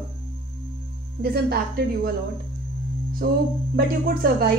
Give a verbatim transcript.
this impacted you a lot. So but you could survive